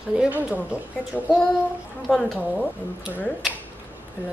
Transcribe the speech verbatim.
한 일 분 정도 해주고 한 번 더 앰플을